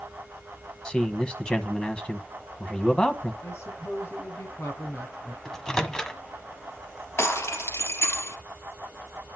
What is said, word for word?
Seeing this, the gentleman asked him, "What are you about, brother?" "I suppose it would be proper not to..."